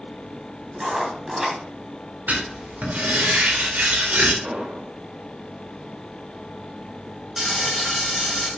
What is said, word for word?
(no speech)